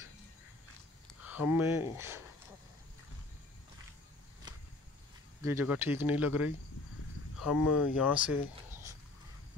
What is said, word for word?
हमें ये जगह ठीक नहीं लग रही। हम यहाँ से